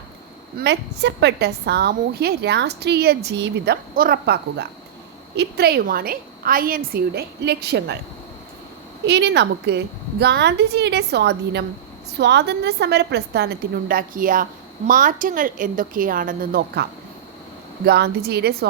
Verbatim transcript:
മെച്ചപ്പെട്ട സാമൂഹ്യ രാഷ്ട്രീയ ജീവിതം ഉറപ്പാക്കുക. ഇത്രയുമാണ് ഐ എൻ സിയുടെ ലക്ഷ്യങ്ങൾ. ഇനി നമുക്ക് ഗാന്ധിജിയുടെ സ്വാധീനം സ്വാതന്ത്ര്യ സമര പ്രസ്ഥാനത്തിനുണ്ടാക്കിയ മാറ്റങ്ങൾ എന്തൊക്കെയാണെന്ന് നോക്കാം. ഗാന്ധിജിയുടെ